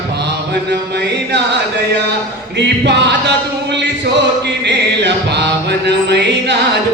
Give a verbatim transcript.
పావనమైన దయ నీ పాదధూళి సోకి నేల పావనమైన